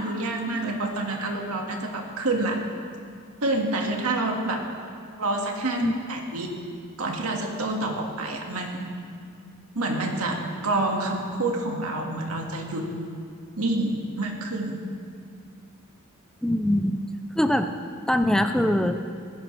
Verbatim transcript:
ดูยากมากเลยเพราะตอนนั้นอารมณ์เราน่าจะแบบขึ้นละขึ้นแต่คือถ้าเราแบบรอสักห้าแปดวิก่อนที่เราจะโต้ตอบออกไปอ่ะมันเหมือนมันจะกรองคำพูดของเราเหมือนเราจะหยุดนิ่งมากขึ้น อืมคือแบบตอนเนี้ยคือ